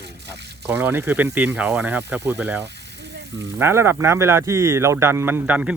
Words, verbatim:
ครับของเรานี่คือเป็นตีนเขาอะนะครับถ้าพูดไปแล้วน้ำระดับน้ำเวลาที่เราดันมันดันขึ้น